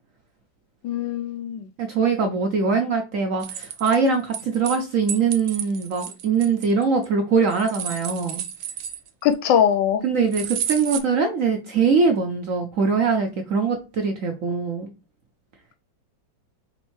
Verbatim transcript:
음. 저희가 뭐 어디 여행 갈 때 막 아이랑 같이 들어갈 수 있는 막 있는지 이런 거 별로 고려 안 하잖아요. 그쵸. 근데 이제 그 친구들은 이제 제일 먼저 고려해야 될 게 그런 것들이 되고